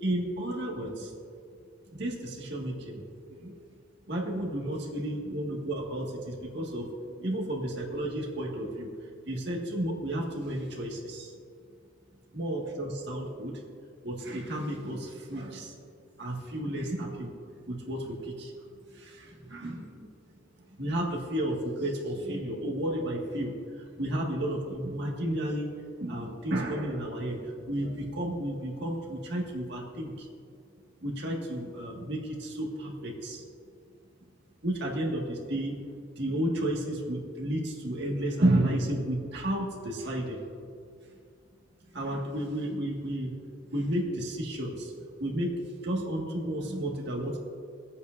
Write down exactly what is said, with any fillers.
In other words, this decision making, why people do not really want to go about it is because of, even from the psychologist's point of view, they said too much, we have too many choices. More options sound good, but they can make us freaks and feel less happy with what we pick. We have the fear of regret or failure, or what if I fail? We have a lot of imaginary uh, things coming in our head. We become, we become, we try to overthink. We try to uh, make it so perfect, which at the end of this day, the old choices would lead to endless analyzing without deciding. Our, we, we, we, we, we make decisions. We make just on two more small things that want